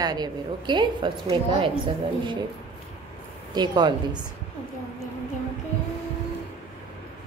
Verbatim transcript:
Aryavir. Okay, first make a hexagon shape. Take all these. Okay, okay, okay, okay.